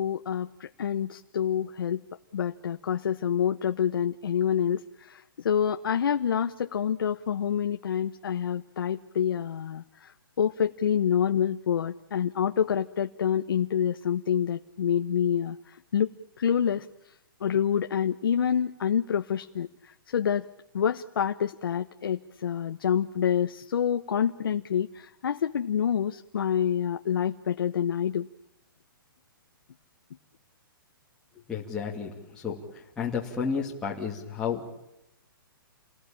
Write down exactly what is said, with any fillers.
who uh, pretends to help but uh, causes uh, more trouble than anyone else. So I have lost the count of uh, how many times I have typed the uh, perfectly normal word and autocorrector turned into the something that made me uh, look clueless, rude, and even unprofessional. So that worst part is that it's uh, jumped uh, so confidently as if it knows my uh, life better than I do. Exactly. So, and the funniest part is how